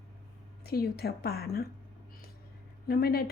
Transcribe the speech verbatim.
ที่อยู่แถวป่านะแล้วไม่ได้